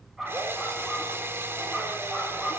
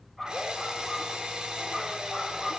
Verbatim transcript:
(no speech)